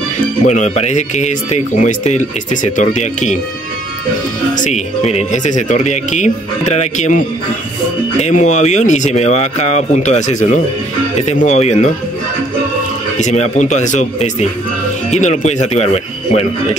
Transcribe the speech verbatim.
Bueno, me parece que este, como este, este sector de aquí. Sí, miren, este sector de aquí, entrar aquí en, en modo avión y se me va acá a punto de acceso, ¿no? Este es modo avión, ¿no? Y se me va a punto de acceso este. Y no lo puedes activar, bueno, bueno.